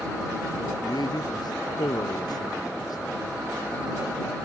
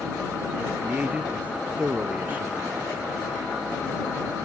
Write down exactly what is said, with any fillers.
The ages was thoroughly ashamed.